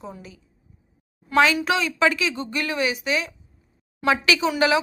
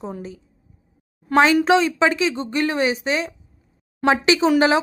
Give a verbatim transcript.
చేసుకోండి. మా ఇంట్లో ఇప్పటికీ గుగ్గిళ్ళు వేస్తే మట్టి కుండలో